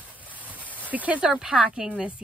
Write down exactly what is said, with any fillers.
The kids are packing this